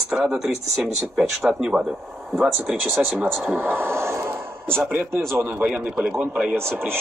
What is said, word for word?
Страда триста семьдесят пять, штат Невада. двадцать три часа семнадцать минут. Запретная зона, военный полигон, проезд запрещен.